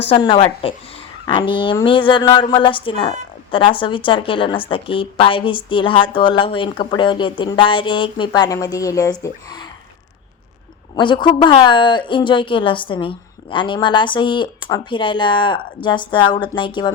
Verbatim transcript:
प्रसन्न वाटते. आणि मी जर नॉर्मल असते ना तर असं विचार केला नसता की पाय भिजतील, हात ओला होईल, कपडे ओले होतील, डायरेक्ट मी पाण्यामध्ये गेले असते. म्हणजे खूप भा एन्जॉय केलं असतं मी. आणि मला असंही फिरायला जास्त आवडत नाही किंवा